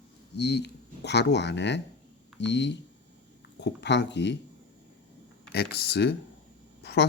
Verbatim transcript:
이 괄호 안에 이 곱하기 x 플러스